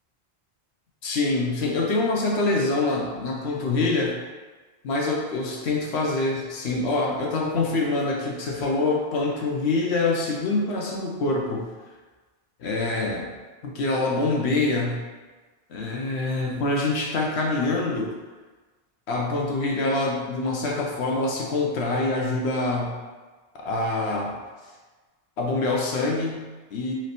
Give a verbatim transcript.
Sim, sim. Eu tenho uma certa lesão na, na panturrilha, mas eu, eu tento fazer, sim. Ó, eu estava confirmando aqui o que você falou, panturrilha é o segundo coração do corpo. É, porque ela bombeia. É, quando a gente está caminhando, a panturrilha, ela, de uma certa forma, ela se contrai e ajuda a, a bombear o sangue. E